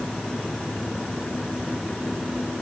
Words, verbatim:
(no speech)